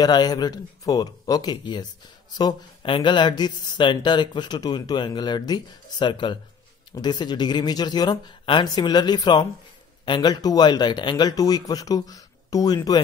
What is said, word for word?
Here I have written four. Okay, yes. So angle at the center equals to two into angle at the circle. This is degree measure theorem. And similarly from angle two I'll write angle two equals to two into